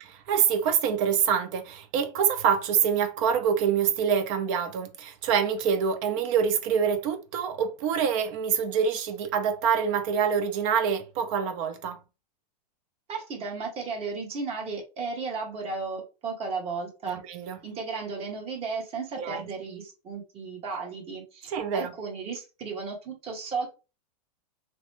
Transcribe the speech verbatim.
Eh sì, questo è interessante. E cosa faccio se mi accorgo che il mio stile è cambiato? Cioè, mi chiedo, è meglio riscrivere tutto oppure mi suggerisci di adattare il materiale originale poco alla volta? Parti dal materiale originale e rielaboralo poco alla È volta, meglio. integrando le nuove idee senza Ok. perdere gli spunti validi. Sì, è vero. Alcuni riscrivono tutto solo